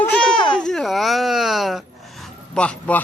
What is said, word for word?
বাহ বাহ।